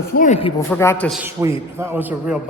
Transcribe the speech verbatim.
The flooring people forgot to sweep. That was a real